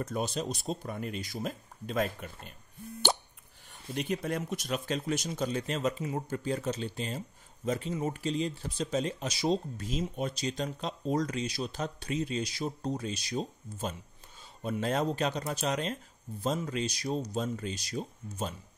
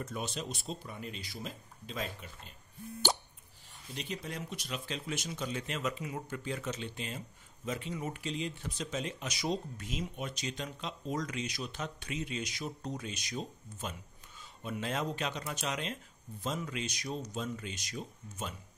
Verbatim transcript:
Loss है उसको पुराने रेशियो में डिवाइड करते हैं। तो देखिए पहले हम कुछ रफ कैलकुलेशन कर लेते हैं, वर्किंग नोट प्रिपेयर कर लेते हैं हम। वर्किंग नोट के लिए सबसे पहले अशोक, भीम और चेतन का ओल्ड रेशियो था three ratio two ratio one, और नया वो क्या करना चाह रहे हैं one ratio one ratio one.